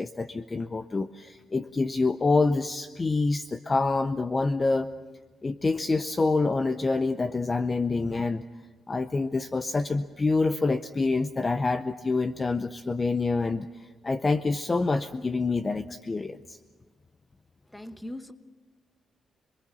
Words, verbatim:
that you can go to. It gives you all this peace, the calm, the wonder. It takes your soul on a journey that is unending. And I think this was such a beautiful experience that I had with you in terms of Slovenia. And I thank you so much for giving me that experience. Thank you so